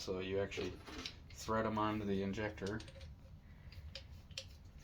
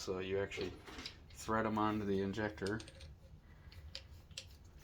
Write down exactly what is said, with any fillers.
So you actually thread them onto the injector.